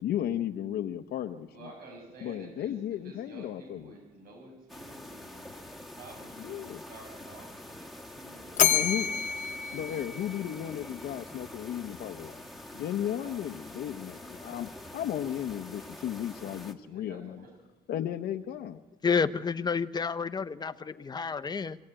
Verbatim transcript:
you ain't even really a part of the shit. Well, I understand but that they this, getting this paid off of it. Know it. But who, but Eric, who be the one that was guy smoking weed in the park? Them young niggas, they I'm, I'm only in this bitch for two weeks, so I get some real money. And then they gone. Yeah, because you know you they already know they're not for to be hired in.